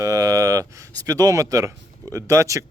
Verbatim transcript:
спідометр, датчик